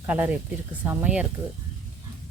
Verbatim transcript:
Colour எப்படி இருக்குது, செம்மையாக இருக்குது.